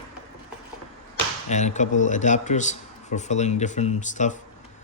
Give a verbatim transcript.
and a couple adapters for filling different stuff.